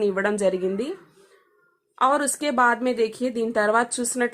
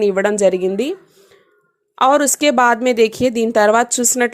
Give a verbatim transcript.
ఇవ్వడం జరిగింది. और उसके बाद में देखिए దీని తర్వాత చూసినట్లయితే